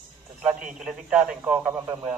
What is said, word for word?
สลัดทีจุลวิกตาเซนโกครับอำเภอเมือง